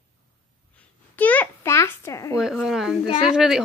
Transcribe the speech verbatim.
Do it faster. Wait, hold on. This is really